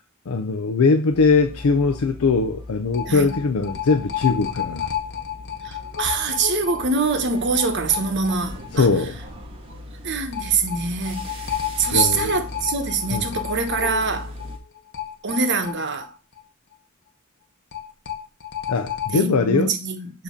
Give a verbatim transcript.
あのウェブで注文するとあの送られはい。てくるのは全部中国から。ああ、中国の、じゃあもう工場からそのまま。そあ、う。なんですね。そいや、したら、そうですね、ちょっとこれからお値段があ、でね、もあれよ。後に。